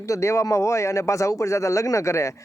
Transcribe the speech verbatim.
તો દેવામાં હોય અને પાછા ઉપર જતા લગ્ન કરે